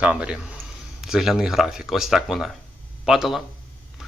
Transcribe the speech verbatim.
камері. Цегляний графік. Ось так вона падала.